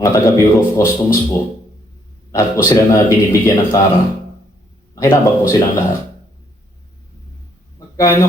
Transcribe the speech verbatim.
mga taga Bureau of Customs po, lahat po sila na binibigyan ng kara. Makinabang po silang lahat. Magkano